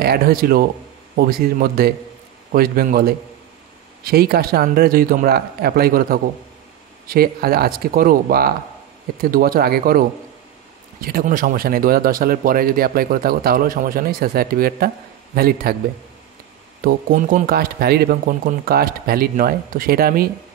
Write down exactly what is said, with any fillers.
Add হয়েছিল ওবিসির মধ্যে West বেঙ্গলে, সেই কাস্টের আন্ডারে যদি তোমরা অ্যাপ্লাই করে থাকো, সে আজকে করো বা এর থেকে দু বছর আগে করো, সেটা কোনো সমস্যা নেই। দু হাজার দশ সালের পরে যদি অ্যাপ্লাই করে থাকো তাহলেও সমস্যা নেই, সে সার্টিফিকেটটা ভ্যালিড থাকবে। তো কোন কোন কাস্ট ভ্যালিড এবং কোন কোন কাস্ট ভ্যালিড নয়, তো সেটা আমি